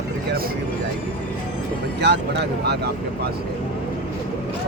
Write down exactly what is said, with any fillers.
प्रक्रिया पूरी हो जाएगी। तो पंचायत बड़ा विभाग आपके पास है,